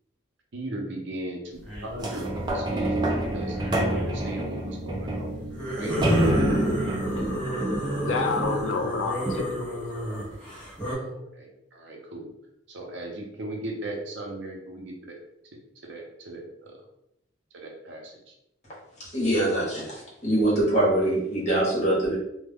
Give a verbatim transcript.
Peter began to Right. ponder what was said because he didn't understand what was going on. Right? Thou knowest. Okay. All right. Cool. So as you can we get that, son Mary? Can we get to that to, to that to that uh to that passage? Yeah, I got you. You want the part where he, he doubts without the